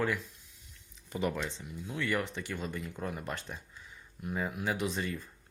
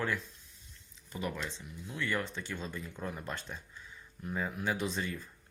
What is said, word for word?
Подобається мені. Ну і я ось такі в глибині крони, бачите, не, не дозрів.